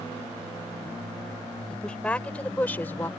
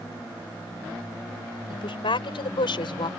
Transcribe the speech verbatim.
Push back into the bushes while